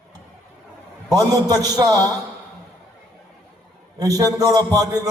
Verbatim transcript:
ಬಂದ ತಕ್ಷಣ ಯಶವಂತಗೌಡ ಪಾಟೀಲ್